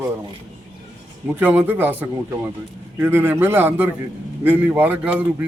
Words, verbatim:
ముఖ్యమంత్రి రాష్ట్ర ముఖ్యమంత్రి ఈయన నేను ఎమ్మెల్యే అందరికీ నేను ఈ వాడకు కాదు నువ్వు